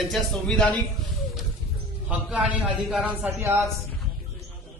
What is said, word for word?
त्यांच्या संविधानिक हक्क आणि अधिकारांसाठी आज